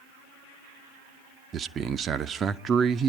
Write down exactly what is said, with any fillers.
This being satisfactory, he